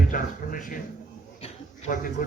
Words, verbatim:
transformation for the good